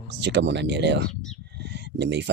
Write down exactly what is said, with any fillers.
Sijui kama unanielewa. Nimeifanya